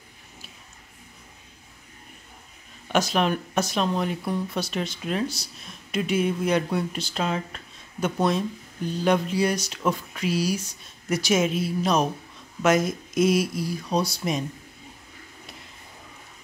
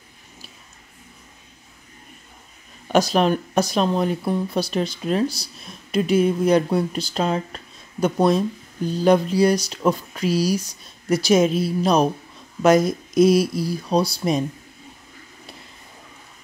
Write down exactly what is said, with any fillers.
Assalamu alaikum first year students. Today we are going to start the poem Loveliest of Trees, the Cherry Now by A E Housman.